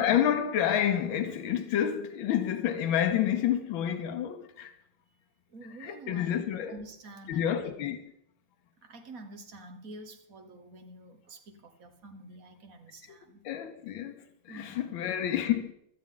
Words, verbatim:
I'm not crying. It's it's just it is just my imagination flowing out. It is just I my understand. I can curiosity. I can understand. Tears follow when you speak of your family. I can understand. Yes, yes. Very.